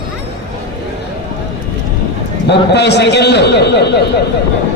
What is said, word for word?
ముప్పై సెకండ్లు